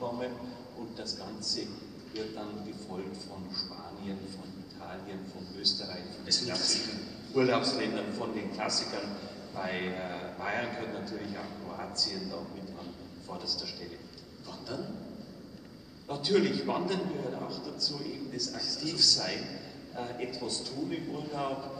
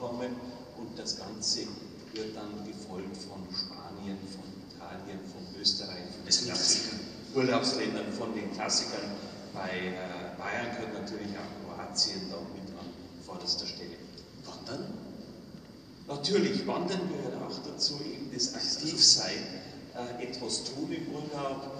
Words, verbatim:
kommen und das Ganze wird dann gefolgt von Spanien, von Italien, von Österreich, von den Klassikern, Urlaubsländern, von den Klassikern. Bei äh, Bayern gehört natürlich auch Kroatien da mit an vorderster Stelle. Wandern? Natürlich, Wandern gehört auch dazu, eben das Aktivsein, äh, etwas tun im Urlaub.